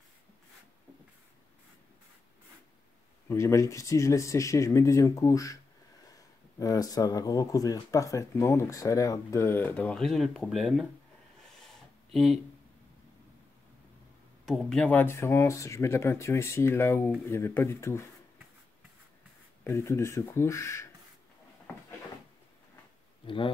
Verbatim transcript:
Donc j'imagine que si je laisse sécher, je mets une deuxième couche, euh, ça va recouvrir parfaitement. Donc ça a l'air d'avoir résolu le problème. Et pour bien voir la différence, je mets de la peinture ici, là où il n'y avait pas du tout, pas du tout de sous-couche. Et là,